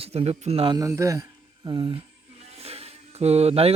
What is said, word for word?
저도 몇 분 나왔는데 어, 그 나이가